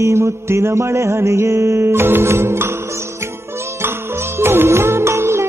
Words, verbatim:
ಈ ಮುತ್ತಿನ ಮಳೆ ಹನಿಯೇ